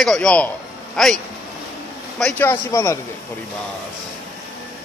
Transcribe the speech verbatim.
最後、よー、はい。まあ、一応足離れで取ります。